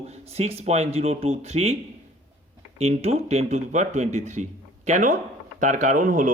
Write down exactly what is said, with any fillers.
Six point zero two three into ten to the power twenty three. কেন? তার কারণ হলো